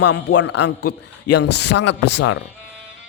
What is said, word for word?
kemampuan angkut yang sangat besar.